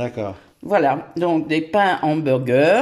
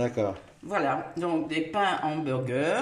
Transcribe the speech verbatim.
D'accord. Voilà, donc des pains hamburgers.